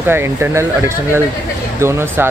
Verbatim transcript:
का इंटरनल और एक्सटर्नल दोनों साथ